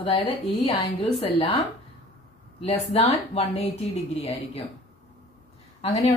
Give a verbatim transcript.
അതായത് ഈ ആംഗിൾസ് എല്ലാം less than one eighty degree ആയിരിക്കും. അങ്ങനെ